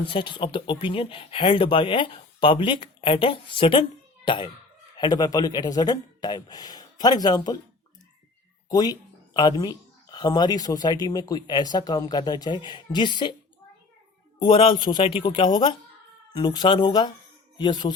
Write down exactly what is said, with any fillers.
consists of the opinion held by a public at a certain time. Held by public at a certain time. For example, कोई आदमी हमारी society में कोई ऐसा काम करना चाहे जिससे ओवरऑल सोसाइटी को क्या होगा, नुकसान होगा, या